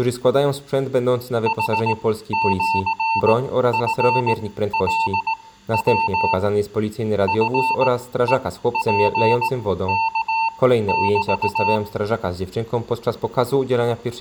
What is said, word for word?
którzy składają sprzęt będący na wyposażeniu polskiej policji, broń oraz laserowy miernik prędkości. Następnie pokazany jest policyjny radiowóz oraz strażaka z chłopcem lejącym wodą. Kolejne ujęcia przedstawiają strażaka z dziewczynką podczas pokazu udzielania pierwszej